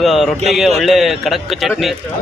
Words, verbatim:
ರೊಟ್ಟಿಗೆ ಒಳ್ಳೆ ಖಡಕ್ ಚಟ್ನಿ.